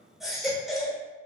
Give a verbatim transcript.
(no speech)